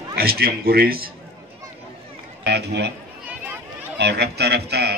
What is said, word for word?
SDM गुरेज याद हुआ और रफ्ता रफ्ता